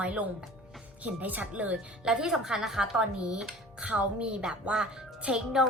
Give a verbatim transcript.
น้อยลงเห็นได้ชัดเลยและที่สำคัญนะคะตอนนี้เขามีแบบว่าเทคโน